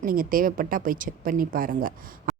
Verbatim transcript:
நீங்கள் தேவைப்பட்டால் போய் செக் பண்ணி பாருங்கள்.